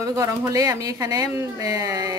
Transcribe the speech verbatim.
গরম হলে আমি এখানে